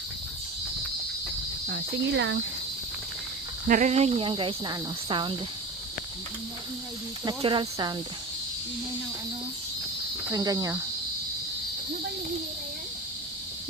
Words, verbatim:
Oh, sige lang. Narinig niyan guys na ano, sound. Ingay dito. Natural sound. Ingay ng ano? Pakinggan nyo. Ano ba yung ingay na yan?